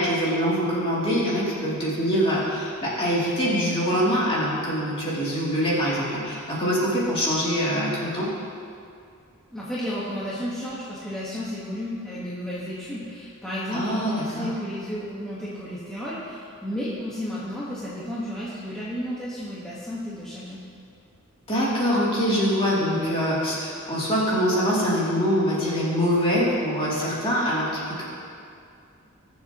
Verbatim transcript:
Les aliments recommandés, il y en a qui peuvent devenir euh, bah, à éviter du jour au lendemain. Alors, comme tu as les œufs ou le lait par exemple. Alors, comment est-ce qu'on fait pour changer euh, tout le temps? En fait, les recommandations changent parce que la science évolue avec de nouvelles études. Par exemple, ah, on sait que les œufs augmentaient le cholestérol, mais on sait maintenant que ça dépend du reste de l'alimentation et de la santé de chacun. D'accord, ok, je vois. Donc, euh, en soi, comment savoir si un aliment, on va dire, est mauvais pour euh, certains, alors qu'il peut